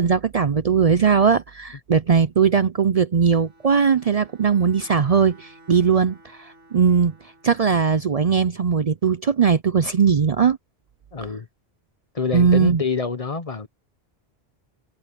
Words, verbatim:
giao cách cảm với tôi rồi hay sao á. Đợt này tôi đang công việc nhiều quá, thế là cũng đang muốn đi xả hơi, đi luôn. Ừm, chắc là rủ anh em xong rồi để tôi chốt ngày tôi còn xin nghỉ nữa. Ừ, tôi đang tính Ừm, đi đâu đó vào